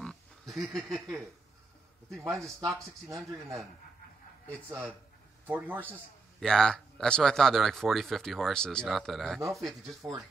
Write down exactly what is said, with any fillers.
I think mine's a stock sixteen hundred and then it's uh, forty horses. Yeah, that's what I thought. They're like forty, fifty horses. Yeah. Nothing, eh? No, fifty, just forty.